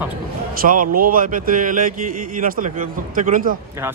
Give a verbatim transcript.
Svavar lofaði betri leik í, í, í næsta leik, þú tekur undir það? Já,